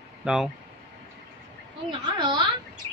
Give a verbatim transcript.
Đâu? Con nhỏ nữa.